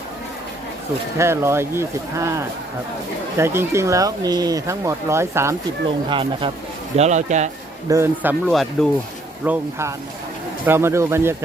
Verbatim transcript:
สุดแค่หนึ่งร้อยยี่สิบห้าครับแต่จริงๆแล้วมีทั้งหมดหนึ่งร้อยสามสิบโรงทานนะครับเดี๋ยวเราจะเดินสำรวจดูโรงทานนะครับเรามาดูบรรยากาศ